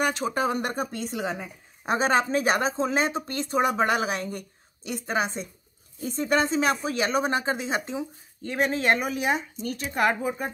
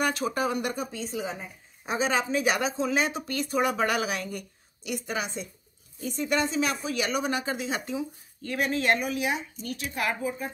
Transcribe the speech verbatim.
छोटा अंदर का पीस लगाना है। अगर आपने ज़्यादा खोलना है तो पीस थोड़ा बड़ा लगाएंगे इस तरह से। इसी तरह से मैं आपको येलो बनाकर दिखाती हूँ। ये मैंने येलो लिया, नीचे कार्डबोर्ड का